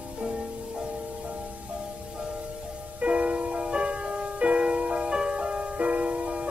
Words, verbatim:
(no speech)